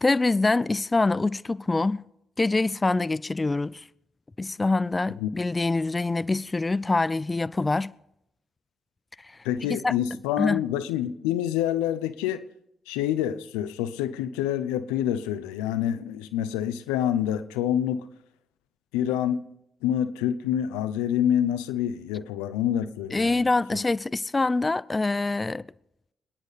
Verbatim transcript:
Tebriz'den İsfahan'a uçtuk mu? Gece İsfahan'da geçiriyoruz. İsfahan'da bildiğin üzere yine bir sürü tarihi yapı var. Peki Peki sen... İsfahan'da şimdi gittiğimiz yerlerdeki şeyi de söyle, sosyokültürel yapıyı da söyle. Yani mesela İsfahan'da çoğunluk İran mı, Türk mü, Azeri mi nasıl bir yapı var onu da söyle yani. İran şey İsfahan'da